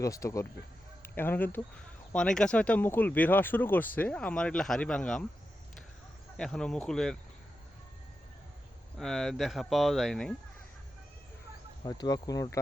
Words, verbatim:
গ্রস্ত করবে। এখন কিন্তু অনেক গাছে হয়তো মুকুল বের হওয়া শুরু করছে, আমার এগুলো হাড়িভাঙ্গাম, এখনও মুকুলের দেখা পাওয়া যায় নাই, হয়তোবা কোনোটা